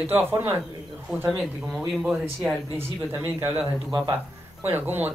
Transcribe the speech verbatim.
De todas formas, justamente, como bien vos decías al principio también que hablabas de tu papá, bueno, cómo